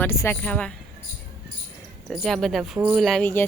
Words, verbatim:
મરચાં ખાવા. તો જ્યાં બધા ફૂલ આવી ગયા